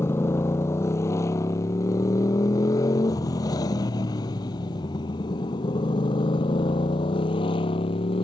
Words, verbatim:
(no speech)